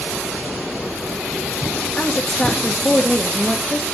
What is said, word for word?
I was extracting four layers and what's this?